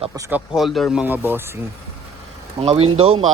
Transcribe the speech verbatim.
Tapos cup holder mga bossing. Mga window,